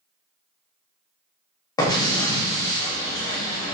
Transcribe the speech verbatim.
(no speech)